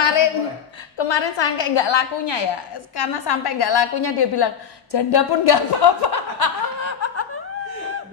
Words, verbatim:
Kemarin kemarin sampai nggak lakunya ya, karena sampai nggak lakunya dia bilang janda pun nggak apa-apa.